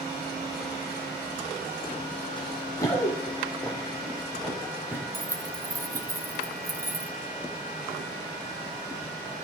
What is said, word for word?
(no speech)